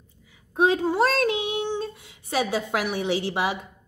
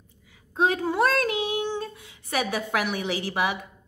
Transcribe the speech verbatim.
"Good morning," said the friendly ladybug.